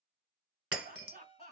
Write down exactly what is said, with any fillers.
(no speech)